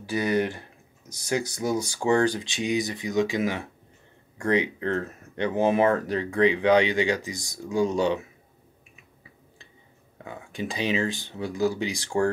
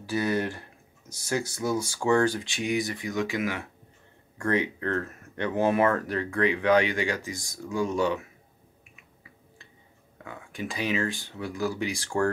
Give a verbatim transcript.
did six little squares of cheese. If you look in the great or at Walmart, they're great value. They got these little uh, uh, containers with little bitty squares.